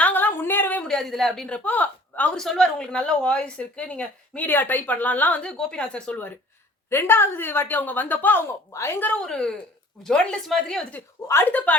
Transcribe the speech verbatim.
நாங்களாம் முன்னேறவே முடியாது இதுல அப்படின்றப்போ அவர் சொல்லுவார், உங்களுக்கு நல்ல வாய்ஸ் இருக்கு, நீங்க மீடியா ட்ரை பண்ணலாம்லாம் வந்து கோபிநாத் சார் சொல்லுவாரு. ரெண்டாவது வாட்டி அவங்க வந்தப்போ அவங்க பயங்கர ஒரு ஜேர்னலிஸ்ட் மாதிரியே வந்துட்டு அடுத்த